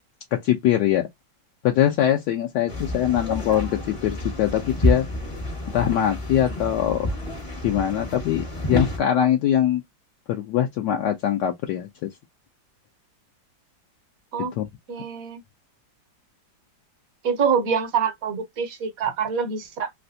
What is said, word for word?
Kecipir ya. Padahal saya seingat saya itu saya nanam pohon kecipir juga, tapi dia entah mati atau gimana, tapi yang sekarang itu yang berbuah cuma kacang kapri aja sih. Itu. Oke. Itu hobi yang sangat produktif sih Kak, karena bisa